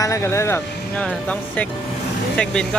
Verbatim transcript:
แล้วก็เลยแบบต้องเช็คเช็คบินก็